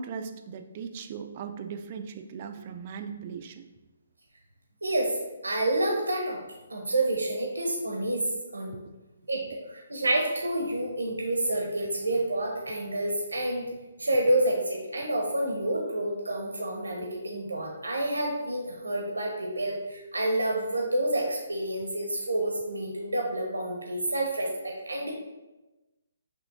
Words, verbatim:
Trust that teach you how to differentiate love from manipulation. Yes, I love that ob- observation. It is honest on it. Life throws you into circles where both angles and shadows exist, and often your growth comes from navigating both. I have been hurt by people I love, but those experiences forced me to develop boundaries, self respect, and